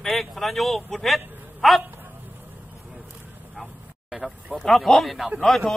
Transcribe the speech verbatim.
เอกสรัญยูบุตรเพชรครับครับผมร้อยโท